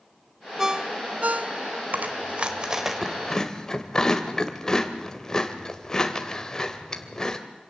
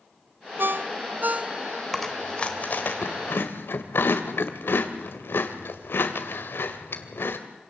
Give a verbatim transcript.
(no speech)